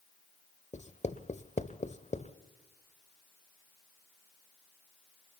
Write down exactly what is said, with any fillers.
(no speech)